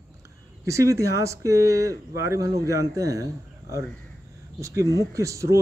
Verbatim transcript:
किसी भी इतिहास के बारे में हम लोग जानते हैं और उसके मुख्य स्रोत